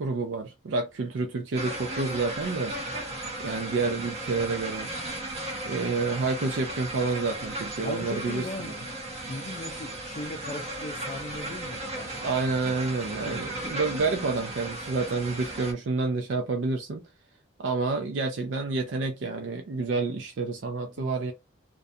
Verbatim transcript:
grubu var. Rock kültürü Türkiye'de çok yok zaten de. Yani diğer ülkelere göre. Ee, Hayko Cepkin falan zaten Türkiye'de. Onları bilirsin. Bilgi nasıl şeyle karışıklığı sahnede değil mi? Aynen aynen. Yani, garip adam kendisi. Zaten dış görünüşünden de şey yapabilirsin. Ama gerçekten yetenek yani. Güzel işleri, sanatı var ya.